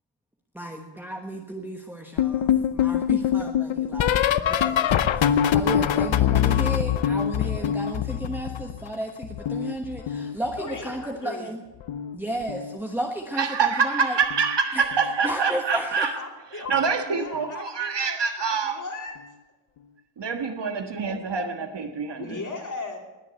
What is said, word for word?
like got me through these four shows. My refund money, like, I went ahead and got on Ticketmaster, saw that ticket for three hundred dollars. Loki was contemplating. Yes, it was Loki contemplating because I'm like. No, there's people who are in the, um, there are people in the Two Hands of Heaven that paid three hundred dollars. Yeah.